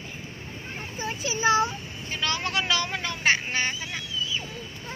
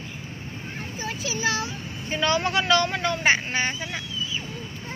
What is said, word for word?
Chị nôm mà con nôm mà nôm đạn là thế nào